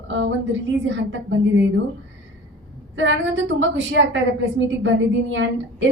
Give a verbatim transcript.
ಒಂದು ರಿಲೀಸ್ ಹಂತಕ್ಕೆ ಬಂದಿದೆ ಇದು. ಸೊ ನನಗಂತೂ ತುಂಬ ಖುಷಿ ಆಗ್ತಾ ಇದೆ ಪ್ರೆಸ್ ಮೀಟಿಗೆ ಬಂದಿದ್ದೀನಿ. ಆ್ಯಂಡ್